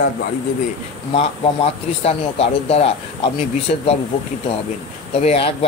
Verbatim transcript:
বাড়ি দেবে মা বা মাতৃস্থানীয় কারোর দ্বারা আপনি বিশেষভাবে উপকৃত হবেন। তবে এক